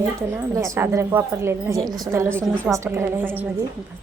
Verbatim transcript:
अद्रक वापरलेलं नाही, लसूण लसूणच वापरायला ह्याच्यामध्ये.